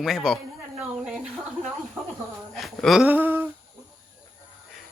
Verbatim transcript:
ไม่ให้บอกน้องในน้องน้องเออ